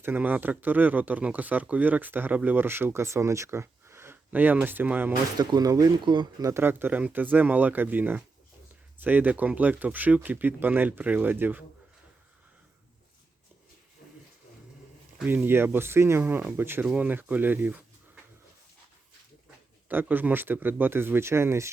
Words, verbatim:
Цінами на трактори, роторну косарку Вірекс та граблі-ворошилка Сонечко. В наявності маємо ось таку новинку на трактор ем те зет мала кабіна. Це йде комплект обшивки під панель приладів. Він є або синього, або червоних кольорів. Також можете придбати звичайний з